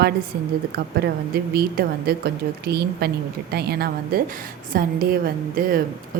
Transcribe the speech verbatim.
சாப்பாடு செஞ்சதுக்கப்புறம் வந்து வீட்டை வந்து கொஞ்சம் க்ளீன் பண்ணி விட்டுட்டேன். ஏன்னா வந்து சண்டே வந்து